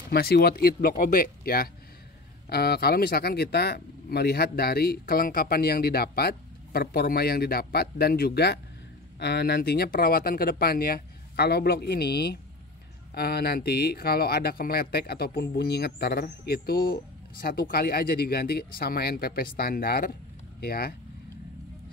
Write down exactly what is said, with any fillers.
masih worth it blok O B ya. E, kalau misalkan kita melihat dari kelengkapan yang didapat, performa yang didapat, dan juga e, nantinya perawatan ke depan ya. Kalau blok ini e, nanti kalau ada kemeletek ataupun bunyi ngeter itu satu kali aja diganti sama N P P standar ya.